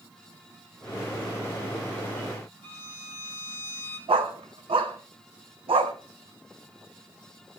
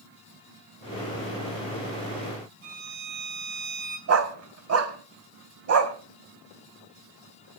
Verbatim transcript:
(no speech)